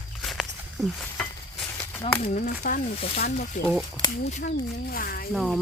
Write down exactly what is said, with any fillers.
ลองถึงมันฟันมันจะฟันบ่เปลี่ยนงูทั้งยังหลายหนอม